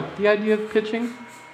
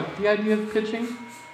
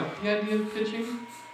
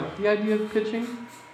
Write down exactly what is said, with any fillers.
The idea of pitching?